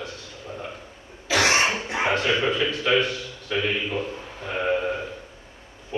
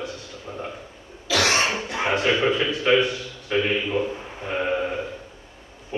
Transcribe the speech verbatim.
stuff like that. uh, so for a fixed dose, so here you've got uh,